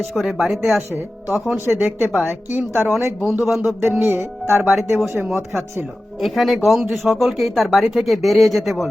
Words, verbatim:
শেষ করে বাড়িতে আসে তখন সে দেখতে পায় কিম তার অনেক বন্ধু বান্ধবদের নিয়ে তার বাড়িতে বসে মদ খাচ্ছিল। এখানে গংজু সকলকেই তার বাড়ি থেকে বেরিয়ে যেতে বলে।